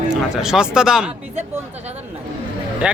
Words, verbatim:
আচ্ছা, সস্তা দাম